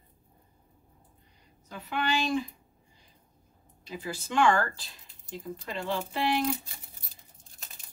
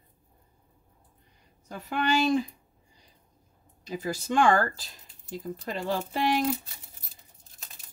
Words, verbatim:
So fine, if you're smart, you can put a little thing